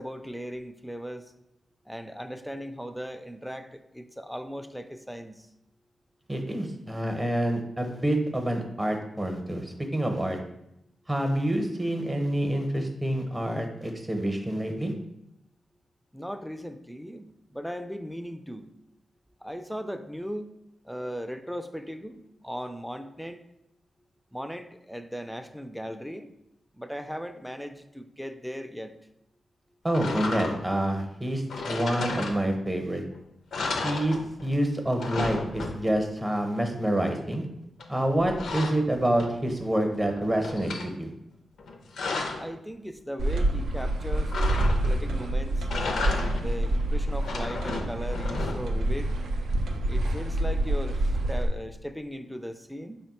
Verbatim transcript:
about layering flavors and understanding how they interact. It's almost like a science. It is, uh, and a bit of an art form too. Speaking of art, have you seen any interesting art exhibition lately? Not recently, but I have been meaning to. I saw that new uh, retrospective on Monet, Monet at the National Gallery, but I haven't managed to get there yet. Oh, Monet, uh, he's one of my favorite. His use of light is just uh, mesmerizing. Uh, what is it about his work that resonates with you? I think it's the way he captures fleeting moments. The impression of light and color is so vivid. It feels like you're sta- uh, stepping into the scene.